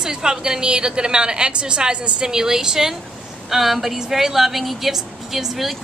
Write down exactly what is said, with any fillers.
So he's probably going to need a good amount of exercise and stimulation, um, but he's very loving. He gives he gives really